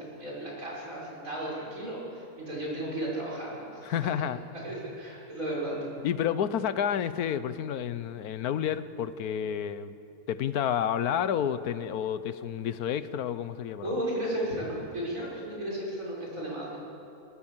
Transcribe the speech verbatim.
en la casa, sentado, tranquilo, mientras yo tengo que ir a trabajar, ¿no? Es la verdad. Y pero vos estás acá en este, por ejemplo, en, en Aulier porque te pinta hablar o, te, o te es un ingreso extra o cómo sería para No, vos. un ingreso extra, ¿no? Yo dije, ah, pues un ingreso extra nunca está de más, ¿no?